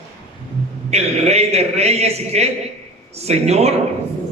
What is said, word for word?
el Rey de Reyes y ¿qué? Señor